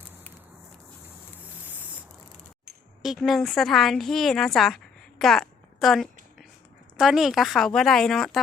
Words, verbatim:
อีกหนึ่งสถานที่เนาะจ้ะกะตอนตอนนี้ก็เข้าบ่ได้เนาะแต่